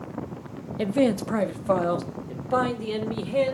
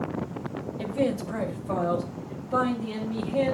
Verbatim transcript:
Advance private files and bind the enemy hand